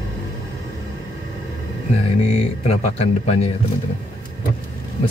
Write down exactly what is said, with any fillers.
Nah, ini penampakan depannya ya teman-teman.